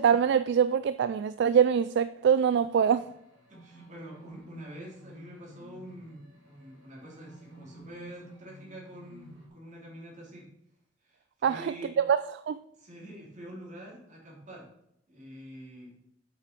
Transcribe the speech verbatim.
sentarme en el piso porque también está lleno de insectos, no, no puedo. Bueno, un- una vez a mí me pasó un- un- una cosa así como súper trágica con, con una caminata así. Ay, ¿qué te Fui, pasó? sí, fui a un lugar a acampar. Y